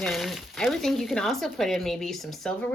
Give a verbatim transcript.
And I would think you can also put in maybe some silverware